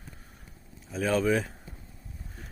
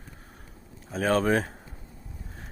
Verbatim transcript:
Ali abi